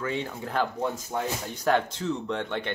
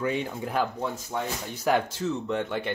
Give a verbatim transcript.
brain. I'm gonna have one slice. I used to have two, but like I